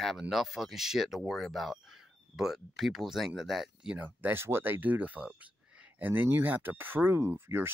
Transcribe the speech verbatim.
have enough fucking shit to worry about. But people think that that, you know, that's what they do to folks. And then you have to prove your